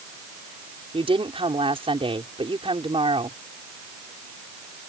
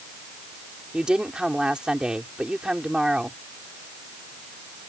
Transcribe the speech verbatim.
You didn't come last Sunday, but you come tomorrow.